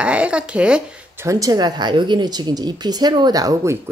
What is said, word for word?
빨갛게 전체가 다 여기는 지금 이제 잎이 새로 나오고 있고요.